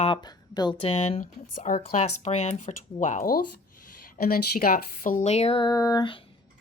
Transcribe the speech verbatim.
top built in. It's our class brand for twelve. And then she got Flare